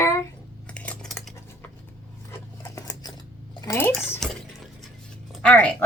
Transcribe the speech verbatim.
Right? All right.